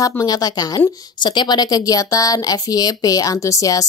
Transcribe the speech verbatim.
mengatakan, setiap ada kegiatan F Y P antusias